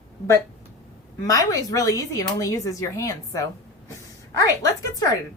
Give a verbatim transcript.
But my way is really easy and only uses your hands, so. All right, let's get started.